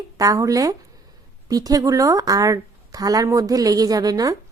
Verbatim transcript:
তাহলে পিঠেগুলো আর থালার মধ্যে লেগে যাবে না।